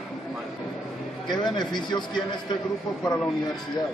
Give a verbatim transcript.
¿Qué beneficios tiene este grupo para la universidad?